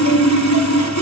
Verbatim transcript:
(no speech)